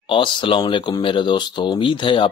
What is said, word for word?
अस्सलाम वालेकुम मेरे दोस्तों, उम्मीद है आप